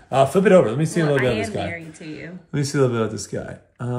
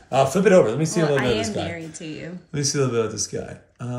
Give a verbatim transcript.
Uh, flip it over. Let me see well, a little bit about this guy. I am married to you. Let me see a little bit about this guy. Uh,